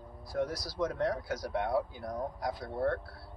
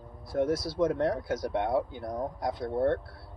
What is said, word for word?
So this is what America's about, you know, after work.